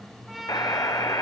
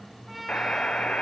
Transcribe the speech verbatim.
(no speech)